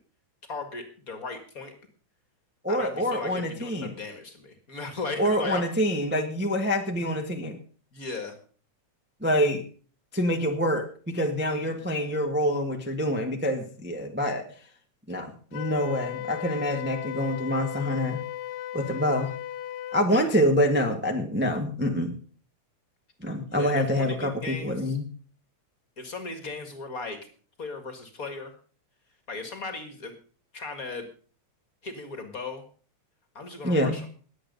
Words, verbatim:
target the right point, or or like on the team. Damage to me, like, or like, on the team. Like you would have to be on a team. Yeah. Like to make it work, because now you're playing your role in what you're doing. Because yeah, but no, no way. I couldn't imagine actually going through Monster Hunter with a bow. I want to, but no, I, no, mm-mm. no. I would have to have a couple games, people with me. If some of these games were like player versus player, like if somebody's trying to hit me with a bow, I'm just gonna yeah. rush them.